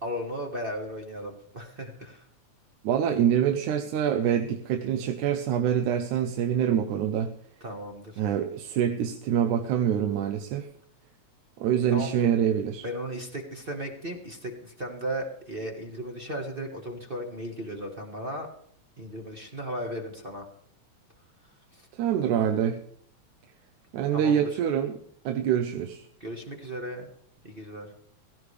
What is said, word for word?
Al onu beraber oynayalım. Valla indirime düşerse ve dikkatini çekerse haber edersen sevinirim o konuda. Tamamdır. Yani sürekli Steam'e bakamıyorum maalesef. O yüzden Tamam. işime yarayabilir. Ben onu istek listeme ekleyeyim. İstek listemde e, indirime düşerse direkt otomatik olarak mail geliyor zaten bana. İndirime düşünde haber veririm sana. Tamamdır o halde. Ben de Tamamdır. yatıyorum. Hadi görüşürüz. Görüşmek üzere. İyi geceler.